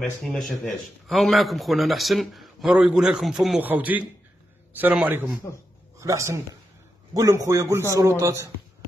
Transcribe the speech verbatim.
سبع سنين ما شافهاش. هاو معكم خونا انا حسن، هارو يقولها لكم فمو خوتي. السلام عليكم. خونا حسن قول لهم خويا، قول للسلطات.